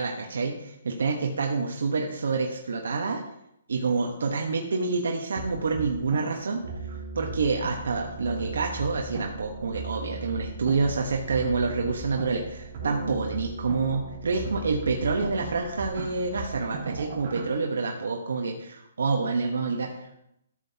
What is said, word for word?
¿cachai? El T N T está como súper sobreexplotada y como totalmente militarizada como por ninguna razón, porque hasta lo que cacho, así tampoco, como que obvio, tengo un estudio acerca de como los recursos naturales, tampoco tenéis como, creo que es como el petróleo de la franja de Gaza nomás, ¿cachai? Como petróleo, pero tampoco como que, oh, bueno, le vamos a quitar.